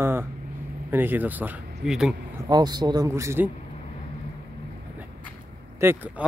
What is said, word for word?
Мінекей достар, үйдің алыстаудан көрсетейін. Тек